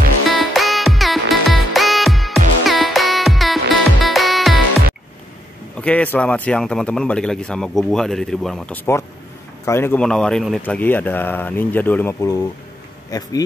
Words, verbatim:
Oke, selamat siang teman-teman, balik lagi sama gue Buha dari Tribunal Motorsport. Kali ini gue mau nawarin unit lagi, ada Ninja dua lima puluh F I